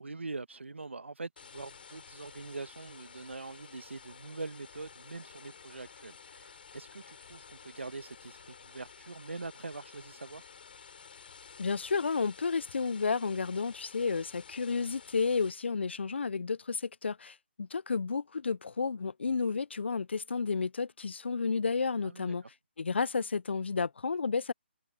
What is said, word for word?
Oui, oui, absolument. Bah, en fait, voir d'autres organisations me donnerait envie d'essayer de nouvelles méthodes, même sur mes projets actuels. Est-ce que tu trouves qu'on peut garder cet esprit d'ouverture même après avoir choisi sa voie? Bien sûr, hein, on peut rester ouvert en gardant, tu sais, euh, sa curiosité et aussi en échangeant avec d'autres secteurs. Dis-toi que beaucoup de pros vont innover, tu vois, en testant des méthodes qui sont venues d'ailleurs, Ah oui, notamment. d'accord. Et grâce à cette envie d'apprendre, ben,